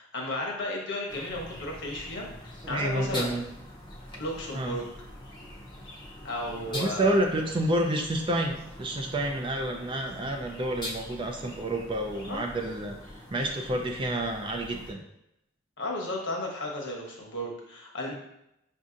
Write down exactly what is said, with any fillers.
اما عارف بقى ايه الدول الجميله ممكن تروح تعيش فيها؟ ايه عندك مثلا مثلا؟ اه لوكسمبورغ او كنت لسه اقول لك لوكسمبورغ، ليechtenstein. ليechtenstein من اغلى من اغلى الدول الموجوده اصلا في اوروبا، اه ومعدل معيشه الفرد فيها عالي جدا. اه بالظبط، عندك حاجه زي لوكسمبورغ.